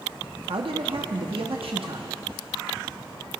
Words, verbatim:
How did it happen to be election time?